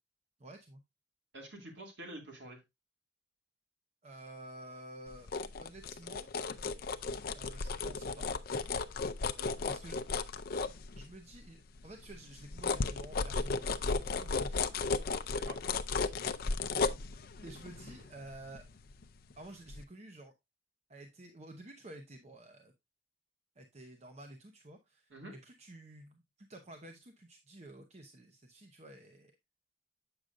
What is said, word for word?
Ouais, tu vois. Est-ce que tu penses qu'elle, elle peut changer? Euh... Honnêtement, euh, je pense pas. Parce que je me dis... En fait, tu vois, je, je découvre et je me dis... Euh... Alors moi, je, je l'ai connue, genre... Elle était... Bon, au début, tu vois, elle était... Bon, euh... elle était normale et tout, tu vois. Mm-hmm. Et plus tu... Plus t'apprends à la connaître et tout, plus tu te dis, euh, ok, cette fille, tu vois, elle...